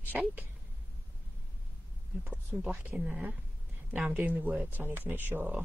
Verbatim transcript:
shake. I'm going to put some black in there. Now I'm doing my words, so I need to make sure